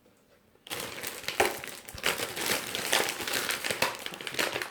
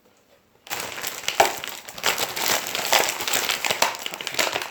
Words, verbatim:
(no speech)